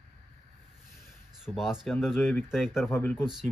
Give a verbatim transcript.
सुभाष के अंदर जो ये बिकता है एक तरफा बिल्कुल